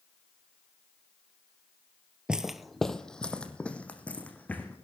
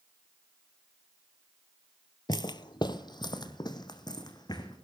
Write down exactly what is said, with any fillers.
(no speech)